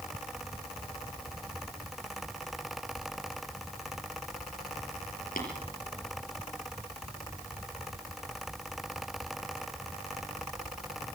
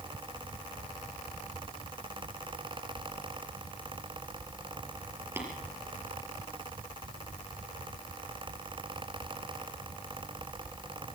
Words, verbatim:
(no speech)